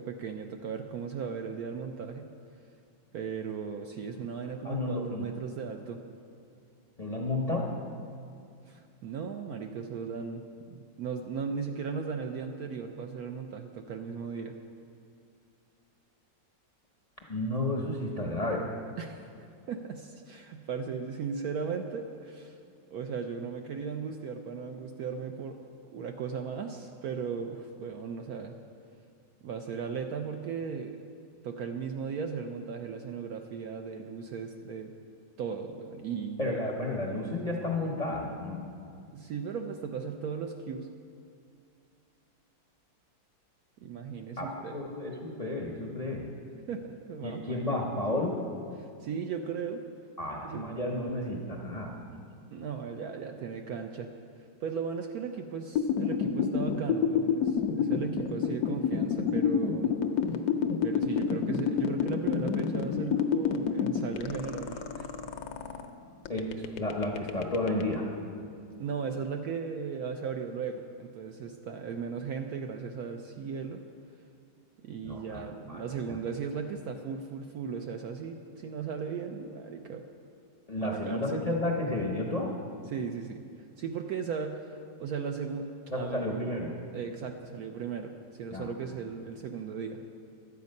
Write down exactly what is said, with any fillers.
pequeño, toca ver cómo se va a ver el día del montaje. Pero sí, es una vaina como Ah, de no cuatro lo, metros de alto. no lo han montado. No, marica, solo dan. Nos, no, ni siquiera nos dan el día anterior para hacer el montaje, toca el mismo día. No, eso sí está grave. Sí, parce, sinceramente, o sea, yo no me quería angustiar para no angustiarme por una cosa más, pero, bueno, o sea, va a ser aleta porque toca el mismo día hacer el montaje de la escenografía, de luces, de todo, weón. Pero Y la, bueno, las luces ya están montadas, ¿no? sí, pero pues toca hacer todos los cues. Imagínese Ah, usted. pero es súper, es súper. ¿Quién, quién va? ¿Paolo? Sí, yo creo. Ah, ese man ya no necesita nada. No, ya, ya tiene cancha. Pues lo bueno es que el equipo es, el equipo está bacano, weón. Es, es el equipo así de confianza, pero, pero sí, yo creo que se- yo creo que la primera fecha va a ser como ensayo general. Eh, la, la que está toda vendida. No, esa es la que ya se abrió luego. Entonces está, es menos gente, gracias al cielo. Y No, ya, la marica. segunda sí es la que está full, full, full. O sea, esa sí, si no sale bien, marica, La segunda fecha cárcel. es la que se vendió toda. Sí, sí, sí. Sí, porque esa, o sea, la segunda, La a que ver, salió primero. eh, exacto, salió primero, sino solo que Ya. es el, el segundo día.